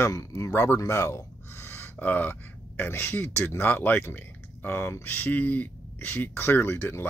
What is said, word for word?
Um, Robert Mell, uh, and he did not like me. Um, he he clearly didn't